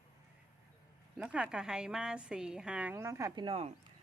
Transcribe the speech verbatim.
เนาะค่ะก็ให้มาสี่หางเนาะค่ะพี่น้อง